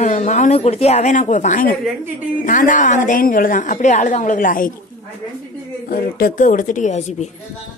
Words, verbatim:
மகனுக்கு கொடுத்தி அவன் நான் வாங்கி நான் தான் வாங்குதேன்னு சொல்லுதான். அப்படியே ஆளுதான் உங்களுக்கு லாய்க்கு ஒரு டெக்கு கொடுத்துட்டு யோசிப்பேன்.